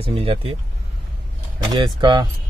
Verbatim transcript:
से मिल जाती है। ये इसका